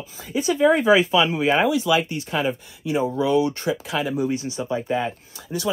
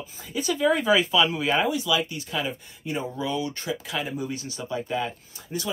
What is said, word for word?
it's a very, very fun movie. And I always like these kind of, you know, road trip kind of movies and stuff like that. And this one